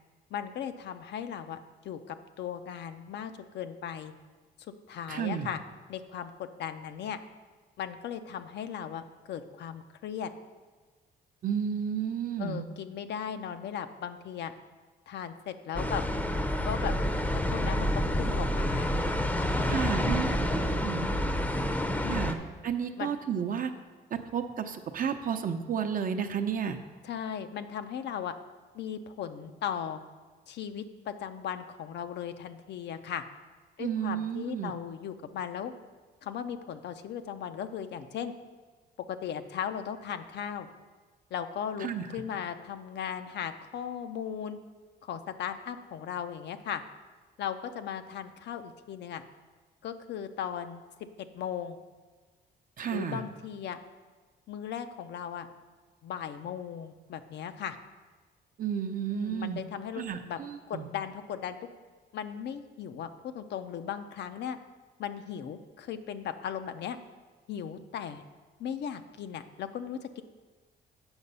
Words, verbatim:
มันก็เลยทำให้เราอะอยู่กับตัวงานมากจนเกินไปสุดท้ายอะค่ะค่ะในความกดดันนั้นเนี่ยมันก็เลยทำให้เราอะเกิดความเครียด อืมเออกินไม่ได้นอนไม่หลับบางทีอะทานเสร็จแล้วแบบก็แบบน้ำก็ขึ้นออกมาค่ะค่ะอันนี้ก็มันถือว่ากระทบกับสุขภาพพอสมควรเลยนะคะเนี่ยใช่มันทำให้เราอะมีผลต่อชีวิตประจำวันของเราเลยทันทีอะค่ะด้วอืยความที่มเราอยู่กับมันแล้วคำว่ามีผลต่อชีวิตประจำวันก็คืออย่างเช่นปกติอะเช้าเราต้องทานข้าวเราก็ลุกขึ้ค่ะนมาทำงานหาข้อมูลของสตาร์ตอัปของเราอย่างเงี้ยค่ะเราก็จะมาทานข้าวอีกทีหนึ่งอะก็คือตอนสิบเอ็ดโมงหค่ะรือบางทีอะมื้อแรกของเราอะบ่ายโมงแบบเนี้ยค่ะ อือืมมมันเลยทำให้รู้ค่ะสึกแบบอืมกดดันพอกดดันปุ๊บมันไม่หิวอะพูดตรงๆหรือบางครั้งเนี่ยมันหิวเคยเป็นแบบอารมณ์แบบเนี้ยหิวแต่ไม่อยากกินอะแล้วก็ไม่รู้จะกิน